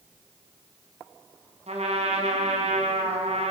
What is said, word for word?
(no speech)